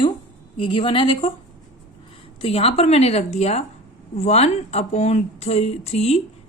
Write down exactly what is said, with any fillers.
ये गिवन है देखो, तो यहां पर मैंने रख दिया वन अपॉन थ्री